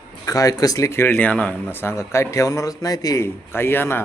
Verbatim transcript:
काय कसले खेळणी आणा यांना सांगा, काय ठेवणारच नाही ते, काही आणा.